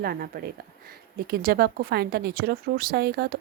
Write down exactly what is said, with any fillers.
लाना पड़ेगा। लेकिन जब आपको find the nature of roots आएगा तो